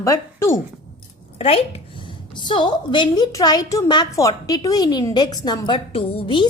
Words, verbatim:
number two, right? So when we try to map forty-two in index number two, we